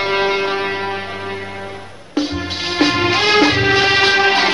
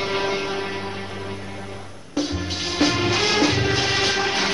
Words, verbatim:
(no speech)